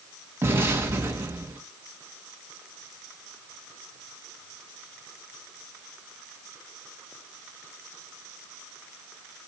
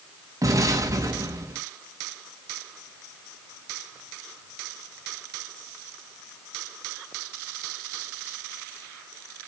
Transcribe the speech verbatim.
(no speech)